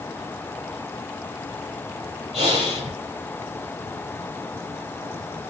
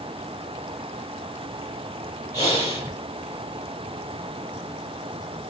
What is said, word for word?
(no speech)